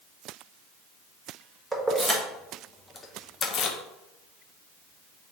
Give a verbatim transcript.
(no speech)